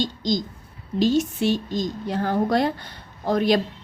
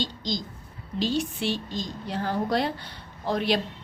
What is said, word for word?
E D C ई यहाँ हो गया, और ये